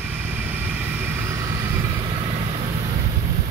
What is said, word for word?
(no speech)